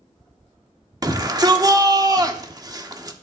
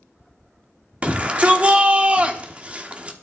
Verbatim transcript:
Come on!